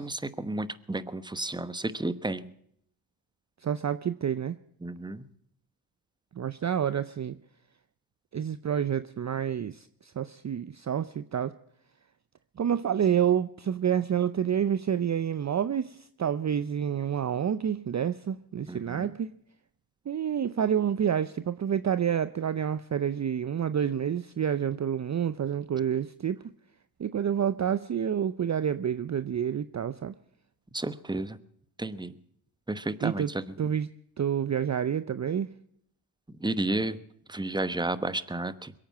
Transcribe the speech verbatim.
Não sei como- muito bem como funciona. Eu sei que tem. Só sabe que tem, né? Uhum. Eu acho da hora, assim, esses projetos mais sócio, sócio e tal. Como eu falei, eu, se eu ganhasse na loteria, eu investiria em imóveis, talvez em uma O N G dessa, nesse Uhum. naipe. E faria uma viagem, tipo, aproveitaria, tiraria uma férias de um a dois meses, viajando pelo mundo, fazendo coisas desse tipo. E quando eu voltasse, eu cuidaria bem do meu dinheiro e tal, sabe? Com certeza. Entendi. E tu, Perfeitamente. tu, vi- tu viajaria também? Iria viajar bastante.